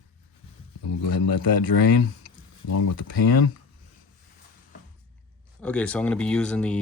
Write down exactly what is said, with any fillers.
And we'll go ahead and let that drain along with the pan. Okay, so I'm going to be using the